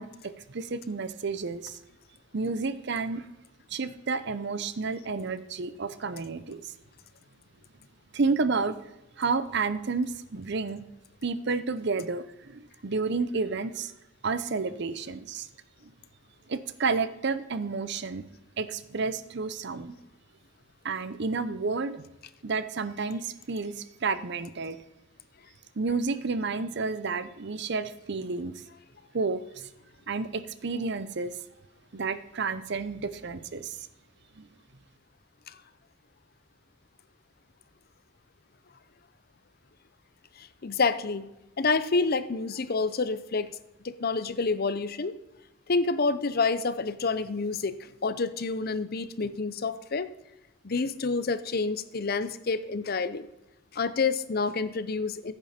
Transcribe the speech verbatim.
explicit messages, music can shift the emotional energy of communities. Think about how anthems bring people together during events or celebrations. It's collective emotion expressed through sound. And in a world that sometimes feels fragmented, music reminds us that we share feelings, hopes, and experiences that transcend differences. Exactly. And I feel like music also reflects technological evolution. Think about the rise of electronic music, auto tune, and beat making software. These tools have changed the landscape entirely. Artists now can produce